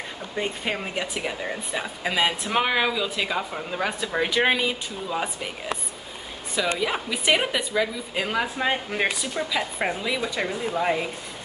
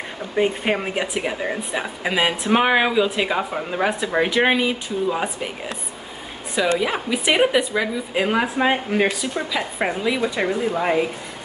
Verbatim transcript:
a big family get together and stuff. And then tomorrow we'll take off on the rest of our journey to Las Vegas. So yeah, we stayed at this Red Roof Inn last night, and they're super pet friendly, which I really like.